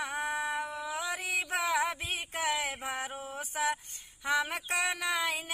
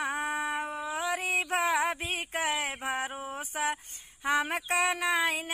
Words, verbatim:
औरी भाभी के भरोसा हम कनाई